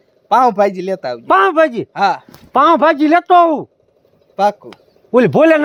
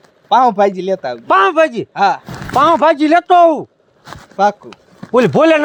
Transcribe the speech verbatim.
પાવભાજી લેતા આવજો. પાવભાજી? હા, પાવભાજી લેતો આવું પાકું. બોલ ભોલે